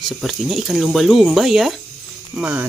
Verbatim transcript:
Sepertinya ikan lumba-lumba ya. Mana?